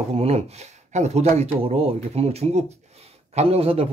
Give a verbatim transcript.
보면은 항상 도자기 쪽으로 이렇게 보면 중국 감정서들